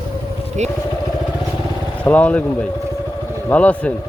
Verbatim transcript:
সালাম আলাইকুম ভাই, ভালো আছেন?